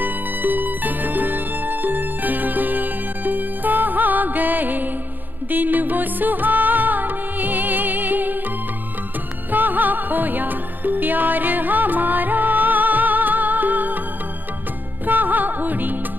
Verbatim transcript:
कहाँ गए दिन वो सुहाने, कहाँ खोया प्यार हमारा, कहाँ उड़ी